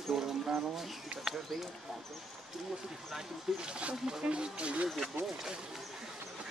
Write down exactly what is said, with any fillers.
Chua làm ra nó